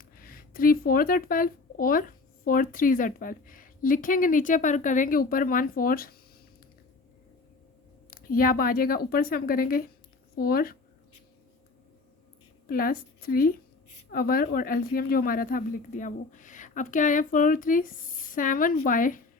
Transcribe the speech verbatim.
Three four ज़ा twelve और four three ज़ा ट्वेल्व। लिखेंगे नीचे पर करेंगे ऊपर वन फोर, यह अब आ जाएगा। ऊपर से हम करेंगे फोर प्लस थ्री अवर और एलसीएम जो हमारा था अब लिख दिया वो। अब क्या आया फोर थ्री सेवन बाय